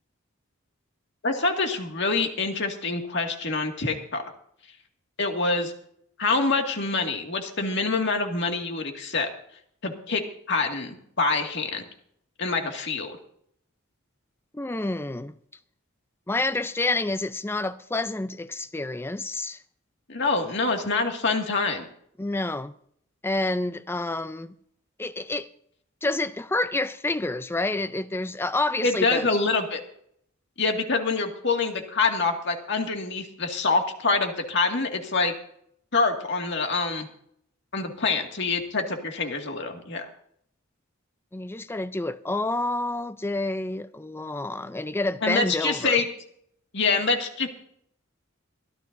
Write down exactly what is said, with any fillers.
I saw this really interesting question on TikTok. It was how much money, what's the minimum amount of money you would accept to pick cotton by hand in like a field? Hmm. My understanding is it's not a pleasant experience. No, no, it's not a fun time. No. And um, it, it it- does it hurt your fingers, right? It, it there's uh, It obviously does a the little bit. Yeah, because when you're pulling the cotton off, like underneath the soft part of the cotton, it's like sharp on the um on the plant, so it cuts up your fingers a little. Yeah. and you just got to do it all day long, and you got to And bend let's just over. say, yeah, and let's just